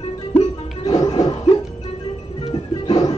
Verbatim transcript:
(no speech)